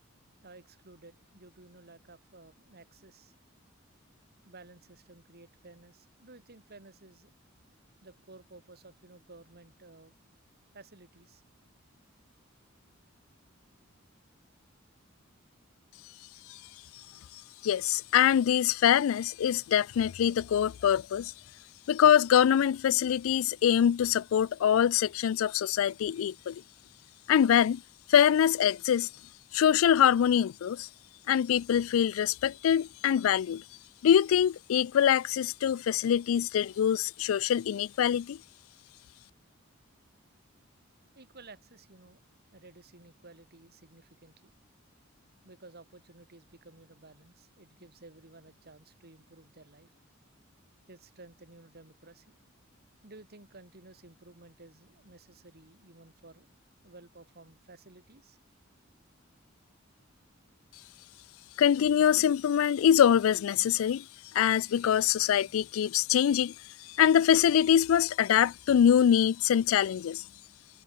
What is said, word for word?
uh, excluded due to you know lack of uh, access. Balance system create fairness. Do you think fairness is the core purpose of you know government uh, facilities? Yes, and this fairness is definitely the core purpose because government facilities aim to support all sections of society equally. And when fairness exists, social harmony improves and people feel respected and valued. Do you think equal access to facilities reduce social inequality? Equal access, you know, reduce inequality significantly because opportunities become you know balanced. It gives everyone a chance to improve their life. It strengthens you know democracy. Do you think continuous improvement is necessary even for well performed facilities? Continuous improvement is always necessary as because society keeps changing and the facilities must adapt to new needs and challenges.